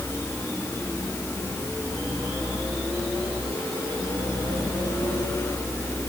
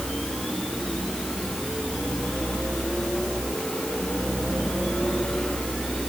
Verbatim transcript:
(no speech)